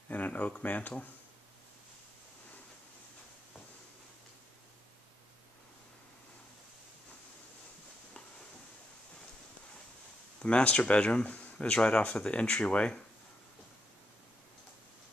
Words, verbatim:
and an oak mantel. The master bedroom is right off of the entryway.